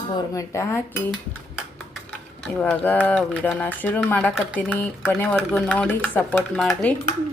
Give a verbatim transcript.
ಗೋರ್ಮೆಂಟ ಹಾಕಿ ಇವಾಗ ವಿಡಿಯೋನ ಶುರು ಮಾಡಕತ್ತೀನಿ. ಕೊನೆವರೆಗೂ ನೋಡಿ ಸಪೋರ್ಟ್ ಮಾಡಿರಿ.